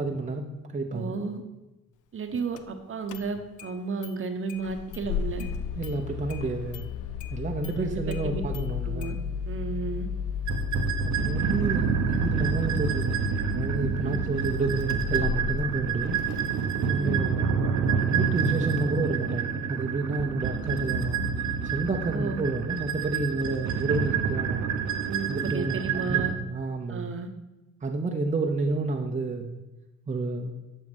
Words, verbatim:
பாதி மணி நேரம் ஓ! கழிப்பாங்க. இல்லாட்டி ஒ அப்பா அங்க, அம்மா அங்க இந்த மாரி மாத்திக்கலாம்ல? இல்ல அப்படி பண்ண முடியாது. எல்லாம் ரெண்டு பேரும் சேர்ந்து தான் ஒரு பார்க்கணும்ல. ஆமா. ம். அப்புறம் வந்து இதுல தான் போயிட்டுருக்கோம். அதாவது இப்ப நாற்பது இருபது நாட்கள்லாம் மட்டும் தான் போ முடியும். நம்ம வீட்டு விசேஷம்னா கூட வர மாட்டாங்க. அது எப்படின்னா என்னோட அக்கா கல்யாணம், சொந்த அக்காங்க ஓ! மட்டும் வருவாங்க. மத்தபடி என்னோட உறவினர் கல்யாணம், ம். இதுக்கு புரியுது. பெரியம்மா. ஆமா. ஆ. அது மாரி எந்த ஒரு நிகழ்வும் நான் வந்து ஒரு